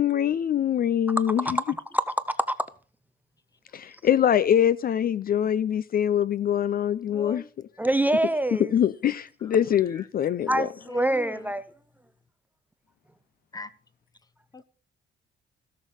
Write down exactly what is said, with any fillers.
Ring, ring. It's like every time he join, you be seeing what be going on more. Yes. This should be funny. I bro. swear, like.